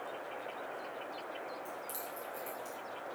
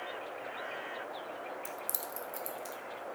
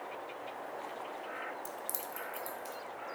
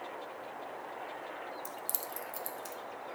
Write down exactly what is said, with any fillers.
(no speech)